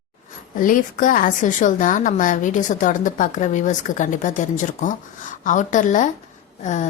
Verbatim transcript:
லீஃப்க்கு as usual தான் நம்ம வீடியோஸை தொடர்ந்து பார்க்குற வியூவர்ஸ்க்கு கண்டிப்பாக தெரிஞ்சிருக்கும். அவுட்டரில்